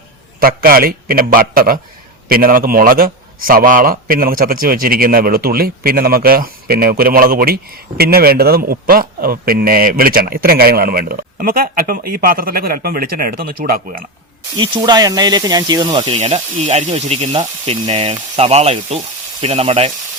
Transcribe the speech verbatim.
തക്കാളി, പിന്നെ ബട്ടർ, പിന്നെ നമുക്ക് മുളക്, സവാള, പിന്നെ നമുക്ക് ചതച്ച് വെച്ചിരിക്കുന്ന വെളുത്തുള്ളി, പിന്നെ നമുക്ക് പിന്നെ കുരുമുളക് പൊടി, പിന്നെ വേണ്ടുന്നത് ഉപ്പ്, പിന്നെ വെളിച്ചെണ്ണ. ഇത്രയും കാര്യങ്ങളാണ് വേണ്ടത്. നമുക്ക് അല്പം ഈ പാത്രത്തിലേക്ക് ഒരു അല്പം വെളിച്ചെണ്ണ എടുത്ത് ഒന്ന് ചൂടാക്കുകയാണ്. ഈ ചൂടായ എണ്ണയിലേക്ക് ഞാൻ ചെയ്തെന്ന് വെച്ച് കഴിഞ്ഞാൽ ഈ അരിഞ്ഞു വെച്ചിരിക്കുന്ന പിന്നെ സവാള ഇട്ടു, പിന്നെ നമ്മുടെ